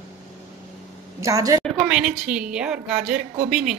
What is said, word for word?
गाजर को मैंने छील लिया और गाजर को भी